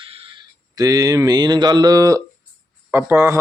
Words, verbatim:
ਅਤੇ ਮੇਨ ਗੱਲ ਆਪਾਂ